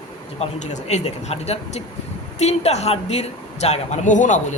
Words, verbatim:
যে পালসন ঠিক আছে। এই দেখেন হাড্ডিটার ঠিক তিনটা হাড্ডির জায়গা, মানে মোহনা বলি